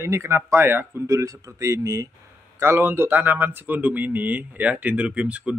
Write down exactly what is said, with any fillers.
Ini kenapa ya gundul seperti ini? Kalau untuk tanaman sekundum ini ya, Dendrobium sekundum